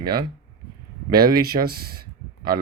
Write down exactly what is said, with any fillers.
malicious